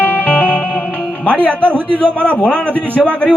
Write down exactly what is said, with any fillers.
મારી અત્યાર સુધી જો મારા ભોળાનાથની સેવા કરી